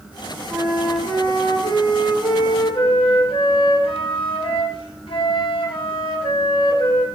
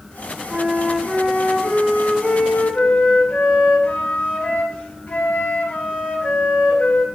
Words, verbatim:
(no speech)